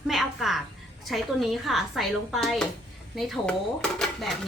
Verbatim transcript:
ไม่เอากากใช้ตัวนี้ค่ะใส่ลงไปในโถแบบ